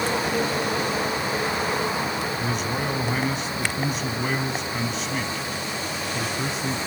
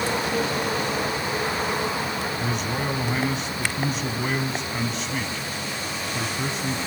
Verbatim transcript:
His Royal Highness the Prince of Wales and Suite for person